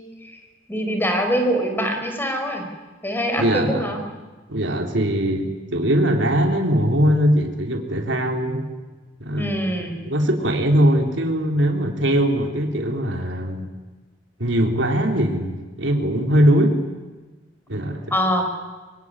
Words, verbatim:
đi đi đá với hội bạn hay sao ấy, thấy hay áp dụng Dạ, hả? dạ thì chủ yếu là đá với mồ hôi thôi chị, thể dục thể thao ờ, Ừ. có sức khỏe thôi, chứ nếu mà theo một cái kiểu là nhiều quá thì em cũng hơi đuối. Dạ, Ờ,